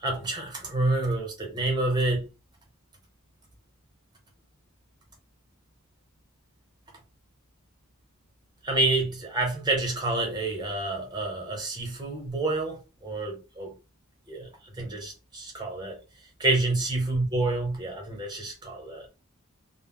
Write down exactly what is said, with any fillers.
I'm trying to remember what was the name of it. I mean, it, I think they just call it a uh, a, a seafood boil, or oh yeah, I think they just, just call that Cajun seafood boil. Yeah, I think they just call that.